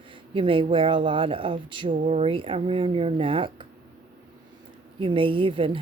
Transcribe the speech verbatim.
You may wear a lot of jewelry around your neck. You may even